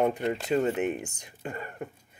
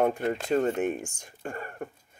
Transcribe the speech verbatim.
gone through two of these.